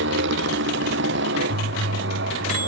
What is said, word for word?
(no speech)